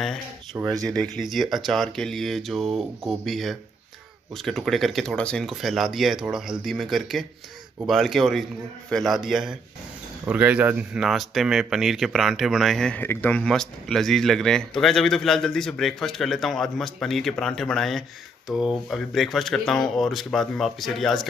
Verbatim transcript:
So guys ये देख लीजिए, अचार के लिए जो गोभी है उसके टुकड़े करके थोड़ा सा इनको फैला दिया है, थोड़ा हल्दी में करके उबाल के और इनको फैला दिया है। और गाइस आज नाश्ते में पनीर के परांठे बनाए हैं, एकदम मस्त लजीज लग रहे हैं। तो गाइस अभी तो फिलहाल जल्दी से ब्रेकफास्ट कर लेता हूँ। आज मस्त पनीर के परांठे बनाए हैं, तो अभी ब्रेकफास्ट करता हूँ और उसके बाद में वापस से रियाज़